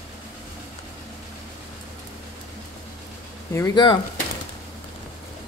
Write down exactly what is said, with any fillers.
Here we go.